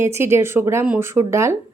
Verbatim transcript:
নিয়েছি দেড়শো গ্রাম মসুর ডাল,